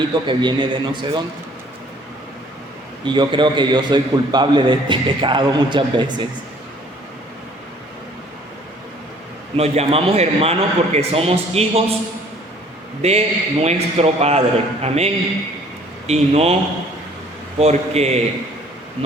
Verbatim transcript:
que viene de no sé dónde. Y yo creo que yo soy culpable de este pecado muchas veces. Nos llamamos hermanos porque somos hijos de nuestro Padre. Amén. Y no porque